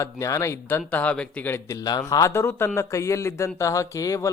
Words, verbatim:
ಜ್ಞಾನ ಇದ್ದಂತಹ ವ್ಯಕ್ತಿಗಳಿದ್ದಿಲ್ಲ. ಆದರೂ ತನ್ನ ಕೈಯಲ್ಲಿದ್ದಂತಹ ಕೇವಲ